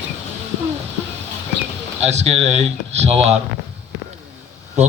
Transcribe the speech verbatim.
আজকের এই সভার